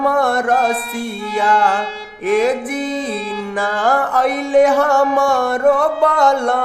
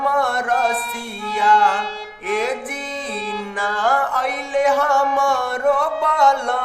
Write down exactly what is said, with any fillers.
रसिया ए जी ना आइले हमारो बाला।